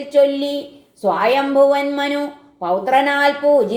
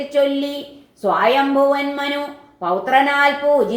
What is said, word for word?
ചൊല്ലി സ്വയംഭുവൻ മനു പൗത്രനാൽ പൂജി